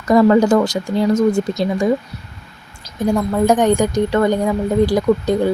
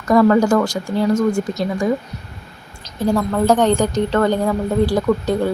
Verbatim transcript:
ഒക്കെ നമ്മളുടെ ദോഷത്തിനെയാണ് സൂചിപ്പിക്കുന്നത്. പിന്നെ നമ്മളുടെ കൈ തട്ടിയിട്ടോ അല്ലെങ്കിൽ നമ്മളുടെ വീട്ടിലെ കുട്ടികൾ